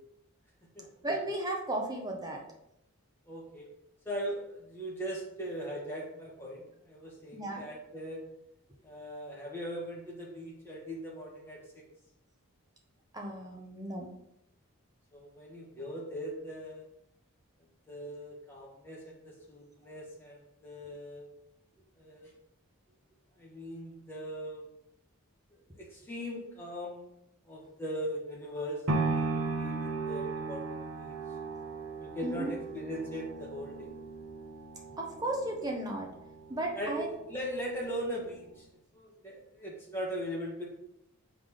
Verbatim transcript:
Well, we have coffee for that. Okay. So I, you just uh, hijacked my point. I was saying Yeah. that uh, uh, have you ever been to the beach early in the morning at six? Um, no. So when you go there, the the calmness and the soothness and the uh, I mean the extreme calm of the universe which you feel in the early morning beach, you cannot Mm-hmm. experience it the whole day. Of course you cannot. But And I let, let alone a beach. So let, it's not available to